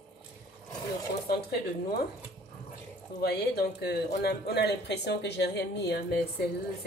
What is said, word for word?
le concentré de noix. Vous voyez, donc euh, on a, on a l'impression que j'ai rien mis, hein, mais c'est